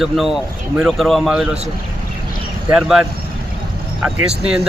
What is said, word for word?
નો ઉમેરો કરવામાં આવેલો છે. ત્યારબાદ આ કેસની અંદર